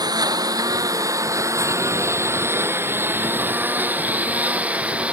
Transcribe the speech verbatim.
(no speech)